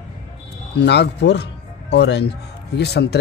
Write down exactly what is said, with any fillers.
Nagpur orange, ये संतरे